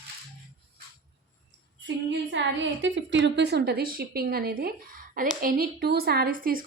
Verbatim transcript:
Single sari అయితే fifty rupees ఉంటుంది shipping అనేది. అదే ఎనీ టూ శారీస్ తీసుకు